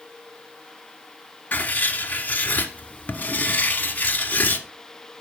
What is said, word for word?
(no speech)